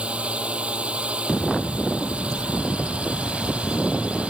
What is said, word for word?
(no speech)